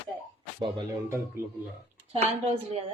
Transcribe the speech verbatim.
భలే ఉంటుంది పుల్ల పుల్ల. చాలా రోజులు కదా